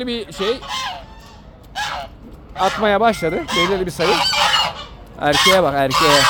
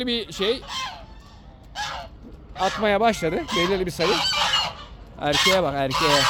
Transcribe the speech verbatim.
bir şey atmaya başladı. Belirli bir sayı. Erkeğe bak, erkeğe.